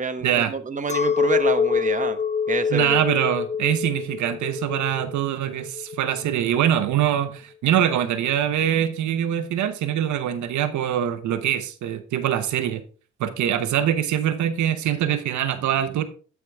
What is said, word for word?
Ya. No, no me animé por verla como hoy día. Ah, Nada, pero es insignificante eso para todo lo que fue la serie. Y bueno, uno, yo no recomendaría ver Shingeki por el final, sino que lo recomendaría por lo que es, eh, tipo la serie. Porque a pesar de que sí es verdad que siento que el final no estuvo a la altura,